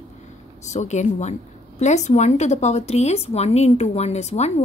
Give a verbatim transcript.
So again one plus one to the power three is one into one is one.